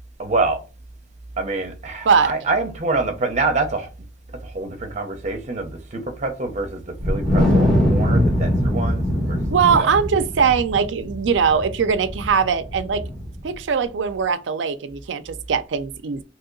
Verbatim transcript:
Well, I mean, I, But I am torn on the pre- now. That's a that's a whole different conversation of the super pretzel versus the Philly pretzel corner, the denser ones versus you well, know. I'm just saying, like, you know, if you're gonna have it and like picture like when we're at the lake and you can't just get things easy